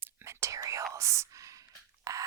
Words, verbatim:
materials.